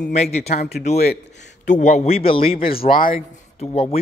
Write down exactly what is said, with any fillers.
Make the time to do it, do what we believe is right, do what we